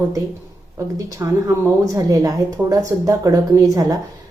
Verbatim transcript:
होते. अगदी छान हा मऊ झालेला आहे, थोडा सुद्धा कडक नाही झाला.